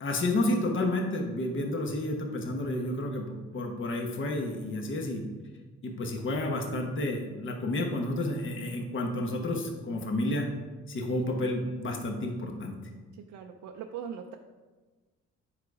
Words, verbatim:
Así es, no, sí, totalmente, vi viéndolo así, ahorita pensándolo, yo creo que por por ahí fue y y así es, y y pues sí juega bastante la comida con nosotros, e en cuanto a nosotros como familia, sí juega un papel bastante importante. Sí, claro, lo puedo lo puedo notar.